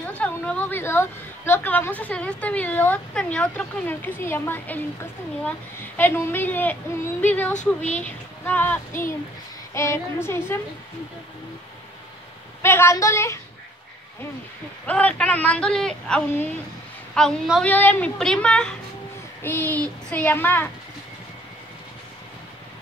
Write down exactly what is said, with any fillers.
Bienvenidos a un nuevo video. Lo que vamos a hacer en este video, tenía otro canal que se llama El Inca Castañeda. En un video, un video subí la, y, eh, ¿cómo se dice? Pegándole, reclamándole a un, a un novio de mi prima, y se llama